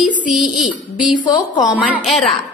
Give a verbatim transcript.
B C E, B for common era.